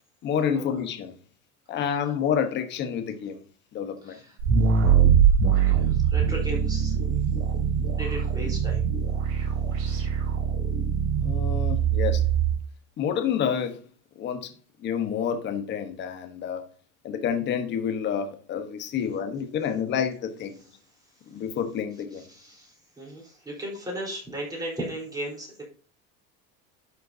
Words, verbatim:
More information and more attraction with the game development. Retro games didn't waste time. Mm, yes, modern uh, ones give more content, and uh, in the content you will uh, uh, receive, and you can analyze the things before playing the game. Mhm. You can finish nineteen ninety-nine games